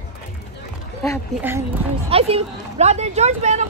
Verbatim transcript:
Happy anniversary. I see Brother George, meron